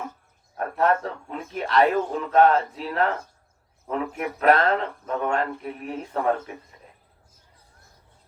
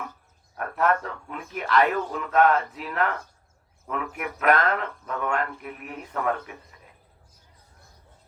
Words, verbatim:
अर्थात उनकी आयु, उनका जीना, उनके प्राण भगवान के लिए ही समर्पित है।